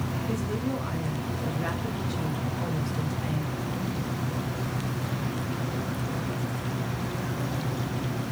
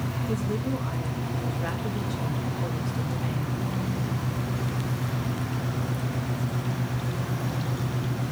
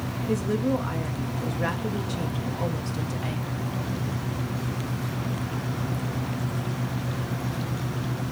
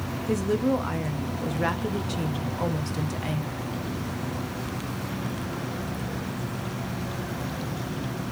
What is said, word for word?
His liberal ire was rapidly changing almost into anger.